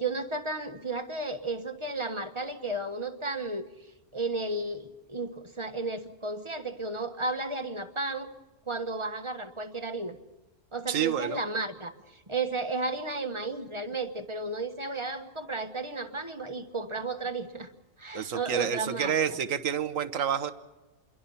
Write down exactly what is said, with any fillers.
Y uno está tan, fíjate, eso que la marca le quedó a uno tan en el, en el subconsciente, que uno habla de harina pan cuando vas a agarrar cualquier harina. O sea, Sí, piensa en la bueno, marca. Es, es harina de maíz realmente, pero uno dice, voy a comprar esta harina pan y, y compras otra harina, eso o- quiere, otra eso quiere marca. decir que tienen un buen trabajo